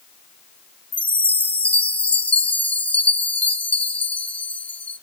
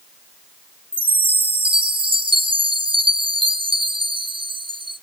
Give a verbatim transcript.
(no speech)